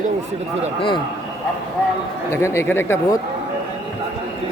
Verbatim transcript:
হ্যাঁ দেখেন এখানে একটা ভূত